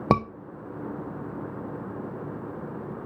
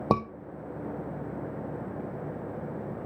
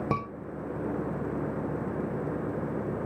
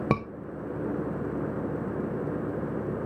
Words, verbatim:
(no speech)